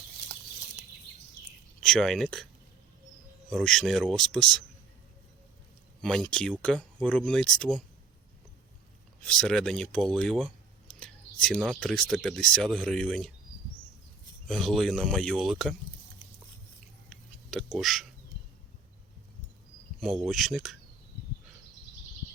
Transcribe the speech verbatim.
чайник, ручний розпис, маньківка виробництво, всередині полива, ціна триста п'ятдесят гривень. Глина майолика, також молочник,